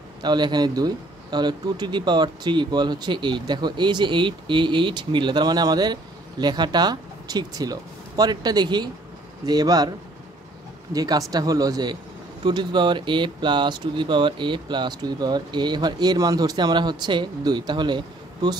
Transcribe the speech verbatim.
তাহলে এখানে দুই, তাহলে two to the power three equal হচ্ছে এইট। দেখো এই যে এইট, এই এইট মিললে, তার মানে আমাদের লেখাটা ঠিক ছিল। পরেরটা দেখি যে এবার যে কাজটা হলো যে two to the power A plus two to the power A plus two to the পাওয়ার এ, এবার এর মান ধরছি আমরা হচ্ছে দুই, তাহলে টু